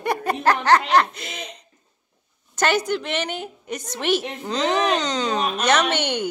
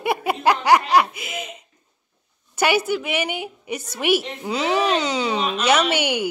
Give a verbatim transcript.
You want to taste it? Taste it, Benny. It's sweet. Mmm, yummy.